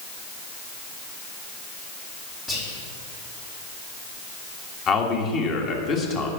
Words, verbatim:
I'll be here at this time.